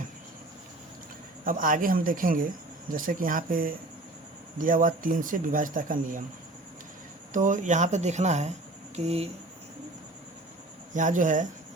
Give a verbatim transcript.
अब आगे हम देखेंगे, जैसे कि यहाँ पे दिया हुआ तीन से विभाज्यता का नियम। तो यहाँ पे देखना है कि यहाँ जो है